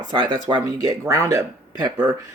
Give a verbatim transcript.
outside. That's why when you get ground up pepper,